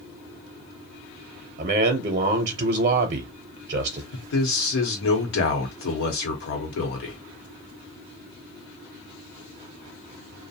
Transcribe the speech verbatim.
A man belonged to his lobby, Justin. This is no doubt the lesser probability.